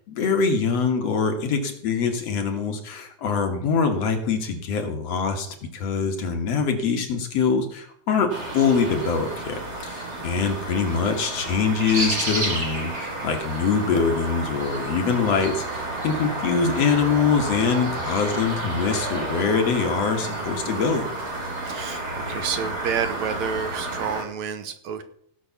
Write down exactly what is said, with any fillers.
Very young or inexperienced animals are more likely to get lost because their navigation skills aren't fully developed yet. And pretty much changes to the lane, like new buildings or even lights, can confuse animals and cause them to miss where they are supposed to go. Okay, so bad weather, strong winds,